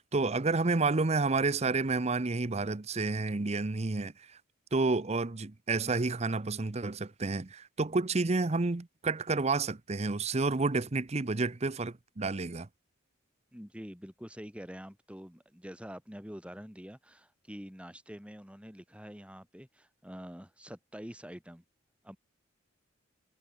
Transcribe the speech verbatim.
तो अगर हमें मालूम है हमारे सारे मेहमान यही भारत से हैं, इंडियन ही हैं, तो और ज- ऐसा ही खाना पसंद कर सकते हैं, तो कुछ चीजें हम कट करवा सकते हैं उससे, और वो डेफिनेटली बजट पे फर्क डालेगा। जी बिल्कुल सही कह रहे हैं आप। तो जैसा आपने अभी उदाहरण दिया कि नाश्ते में उन्होंने लिखा है यहाँ पे सत्ताईस आइटम। अब